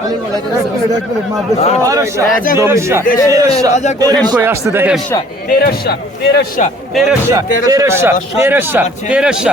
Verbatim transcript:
আসছে দেখেন তেরোশো তেরোশো তেরোশো তেরোশো তেরোশো তেরোশো